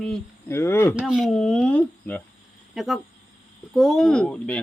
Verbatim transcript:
มีเนื้อหมูแล้วก็กุ้ง